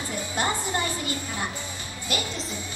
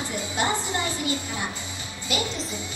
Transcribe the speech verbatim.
バースバイスリーからベントス